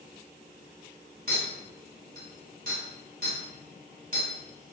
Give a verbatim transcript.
(no speech)